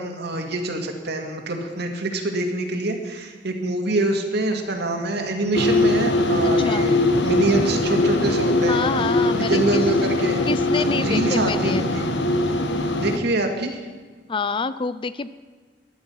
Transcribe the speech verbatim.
ये चल सकता है, मतलब नेटफ्लिक्स पे देखने के लिए एक मूवी है, उसमें उसका नाम है, एनिमेशन में है, अच्छा मिनियंस छोटे छोटे से होते हैं, हाँ हाँ मैंने किस, करके किसने नहीं देखी मैंने। देखी हुई है आपकी? हाँ खूब देखी।